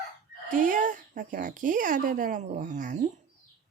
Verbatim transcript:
dia laki-laki ada dalam ruangan